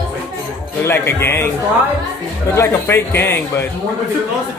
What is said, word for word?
Look like a gang. Look like a fake gang, but